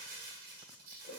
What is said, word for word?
(no speech)